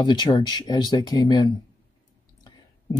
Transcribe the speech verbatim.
of the church as they came in.